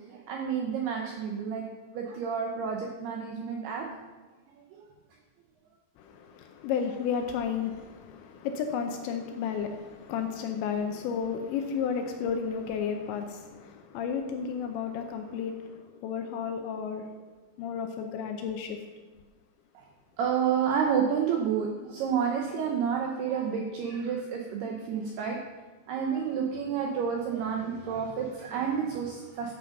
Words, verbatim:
and make them actionable, like with your project management app? Well, we are trying. It's a constant balance. Constant balance. So, if you are exploring new career paths, are you thinking about a complete overhaul or more of a gradual shift? Uh, I'm open to both. So honestly, I'm not afraid of big changes if that feels right. I've been looking at roles in non-profits and so